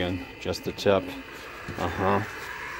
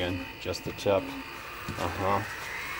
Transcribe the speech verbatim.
And just the tip. Uh-huh.